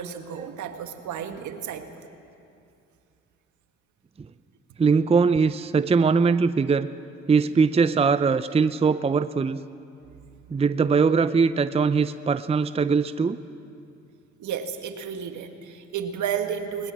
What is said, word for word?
years ago. That was quite insightful. Lincoln is such a monumental figure. His speeches are uh, still so powerful. Did the biography touch on his personal struggles too? Yes, it really did. It dwelled into